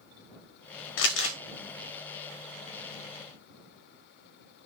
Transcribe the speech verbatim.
(no speech)